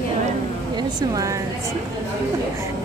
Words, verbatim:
也是蛮